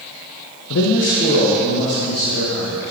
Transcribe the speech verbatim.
But in this world, we must consider others.